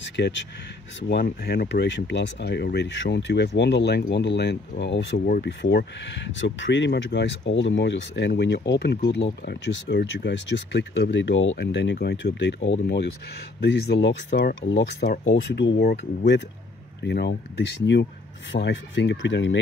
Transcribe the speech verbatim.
sketch. It's one hand operation plus I already shown to you. We have Wonderland. Wonderland also worked before. So pretty much, guys, all the modules. And when you open Goodlock, I just urge you guys, just click update all, and then you're going to update all the modules. This is the Lockstar. Lockstar also do work with, you know, this new five fingerprint animation.